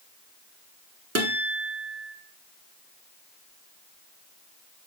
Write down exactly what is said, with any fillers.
(no speech)